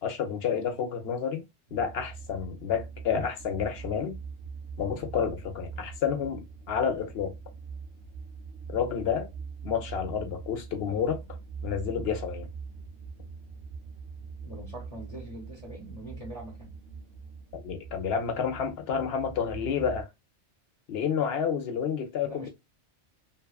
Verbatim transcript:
اشرف بن شرقي ده في وجهه نظري ده احسن باك، آه، احسن جناح شمال موجود في القاره الافريقيه، احسنهم على الاطلاق. الراجل ده ماتش على ارضك وسط جمهورك منزله الدقيقه سبعين. ما مش عارف ما نزلش جبت سبعين، ومين كان بيلعب مكانه؟ كان كان بيلعب مكانه محمد طاهر محمد طاهر. ليه بقى؟ لانه عاوز الوينج بتاعه ده يكون مش